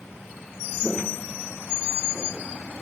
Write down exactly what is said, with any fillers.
(no speech)